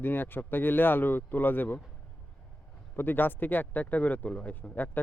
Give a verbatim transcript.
দিন এক সপ্তাহ গেলে আলু তোলা যাব। প্রতি গাছ থেকে একটা একটা করে তোলো, একটা